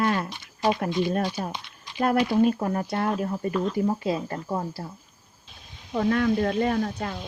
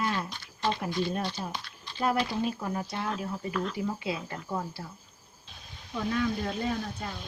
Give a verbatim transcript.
เข้ากันดีแล้วเจ้าลากไว้ตรงนี้ก่อนนะเจ้าเดี๋ยวเราไปดูที่หม้อแกงกันก่อนเจ้าพอน้ำเดือดแล้วนะเจ้า